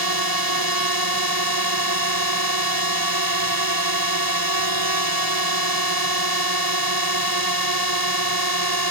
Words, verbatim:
(no speech)